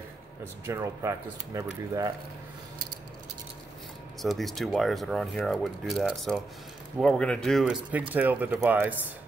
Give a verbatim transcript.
as general practice, never do that. So these two wires that are on here, I wouldn't do that. So what we're going to do is pigtail the device